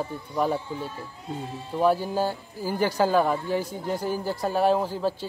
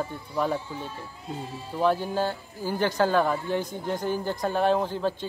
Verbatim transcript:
बालक को लेके, तो आज इनने इंजेक्शन लगा दिया। इसी जैसे इंजेक्शन लगाए उसी बच्चे